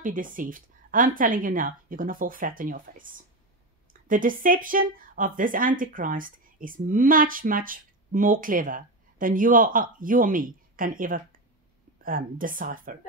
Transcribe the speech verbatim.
be deceived. I'm telling you now, you're going to fall flat on your face. The deception of this Antichrist is much, much more clever than you or, you or me can ever um, decipher.